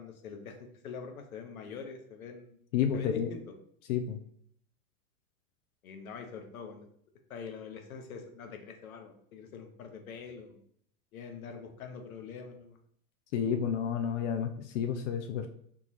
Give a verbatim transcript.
Cuando se le dejan crecer la barba se ven mayores, se ven Sí, se pues ven te distintos. sí, pues. Y no, y sobre todo cuando estás ahí en la adolescencia, es- no te crece barba, te crecen un par de pelos, y andar buscando problemas nomás. Sí, pues no, no, y además que sí, pues se ve súper